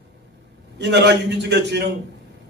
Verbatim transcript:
이 나라 유민족의 죄는